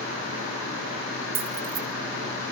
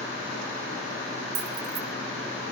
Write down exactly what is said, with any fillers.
(no speech)